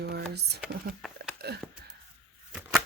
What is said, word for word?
yours.